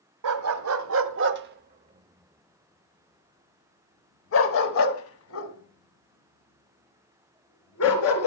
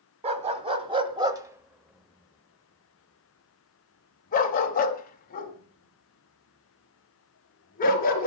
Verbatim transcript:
(no speech)